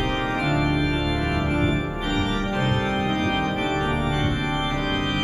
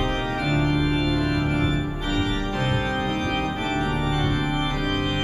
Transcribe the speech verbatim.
(no speech)